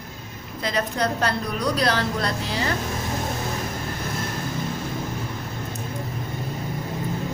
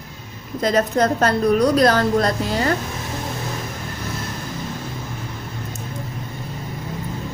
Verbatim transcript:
Kita daftarkan dulu bilangan bulatnya.